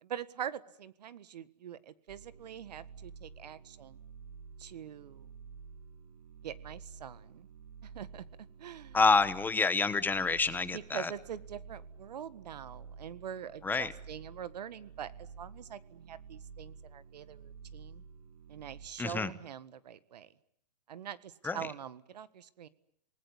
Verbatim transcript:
But it's hard at the same time 'cause you you, uh, physically have to take action to get my son Ah, y well, yeah, younger generation, I get because that. it's a different world now, and we're Right. adjusting and we're learning, but as long as I can have these things in our daily routine and I show Mhm. him the right way. I'm not just Right. telling him, "Get off your screen."